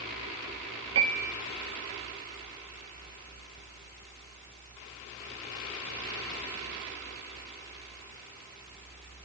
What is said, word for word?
(no speech)